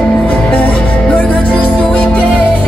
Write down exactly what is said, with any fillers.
(no speech)